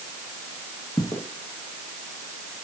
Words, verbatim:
(no speech)